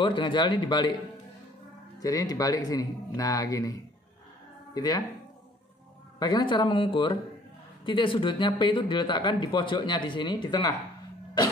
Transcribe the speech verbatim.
Dengan jalan ini dibalik, jadinya dibalik ke sini. Nah gini, gitu ya. Bagaimana cara mengukur? Titik sudutnya P itu diletakkan di pojoknya di sini, di tengah.